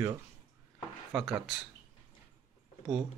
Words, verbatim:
diyor. Fakat bu